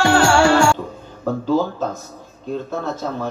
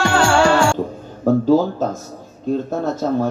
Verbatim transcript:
पण दोन तास कीर्तनाच्या